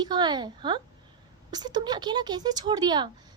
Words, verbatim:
कहाँ है? हाँ, उसने तुमने अकेला कैसे छोड़ दिया?